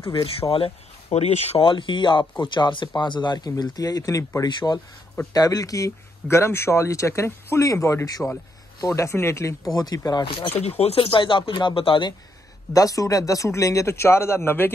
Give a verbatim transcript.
To where shawl है और ये शॉल ही आपको चार से पाँच हज़ार की मिलती है, इतनी बड़ी शॉल। और टेविल की गर्म शॉल ये चेक करें, फुली एम्ब्रॉयडर्ड शॉल है, तो डेफिनेटली बहुत ही प्यारा आर्टिकल। अच्छा जी, होलसेल प्राइस आपको जनाब बता दें, दस सूट हैं, दस सूट लेंगे तो चार हज़ार नब्बे के